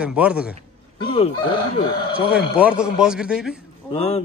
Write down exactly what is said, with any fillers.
Бардығы. Жоқ, енді бардығын баз бір дейбі?